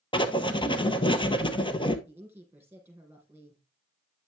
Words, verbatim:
The innkeeper said to her roughly,